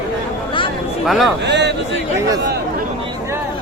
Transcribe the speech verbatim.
ভালো ঠিক আছে।